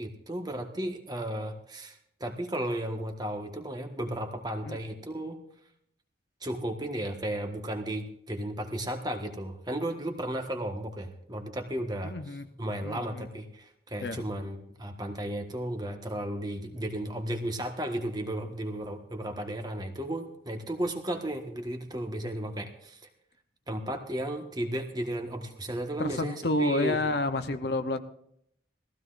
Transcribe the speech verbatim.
Itu berarti, eh, tapi kalau yang gua tahu itu Bang ya, beberapa pantai itu cukup ini ya, kayak bukan dijadiin tempat wisata gitu. Kan gue dulu pernah ke Lombok ya, Lombok tapi udah Mhm, lumayan lama mhm. tapi kayak Ya, cuman uh, pantainya itu nggak terlalu dijadiin objek wisata gitu di beberapa, di beberapa, beberapa daerah. Nah itu gue, nah itu tuh gue suka tuh yang gitu-gitu tuh biasanya itu pakai tempat yang tidak jadikan objek wisata itu kan biasanya sepi tersentuh ya, gitu. masih belum belum